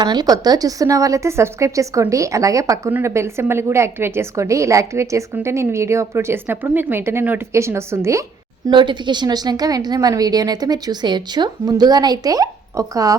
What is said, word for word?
Channel కొత్తగా చూస్తున్న వాళ్ళైతే సబ్స్క్రైబ్ చేసుకోండి. అలాగే పక్కనున్న బెల్ సింబల్ కూడా యాక్టివేట్ చేసుకోండి. ఇలా యాక్టివేట్ చేసుకుంటే నేను వీడియో అప్లోడ్ చేసినప్పుడు మీకు వెంటనే నోటిఫికేషన్ వస్తుంది. నోటిఫికేషన్ వచ్చినాక వెంటనే మన వీడియోని అయితే మీరు చూసేయచ్చు. ముందుగానైతే ఒక